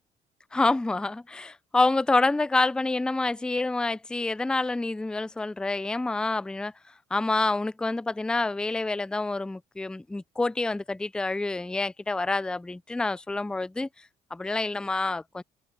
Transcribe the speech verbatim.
ஆமா. அவங்க தொடர்ந்து கால் பண்ணி "என்னம்மா ஆச்சு? ஏதும்மா ஆச்சு? எதனால நீ இது மாரி சொல்ற? ஏம்மா?" அப்படின்னா, "ஆமா, உனக்கு வந்து பார்த்தீங்கன்னா, வேலை வேலை தான் ஒரு முக்கியம். நீ கோட்டைய வந்து கட்டிட்டு அழு. என்கிட்ட வராத." அப்படின்ட்டு நான் சொல்லும்பொழுது, "அப்படிலாம் இல்லம்மா.